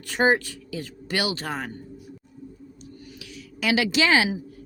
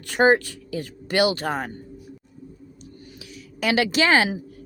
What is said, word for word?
church is built on. And again,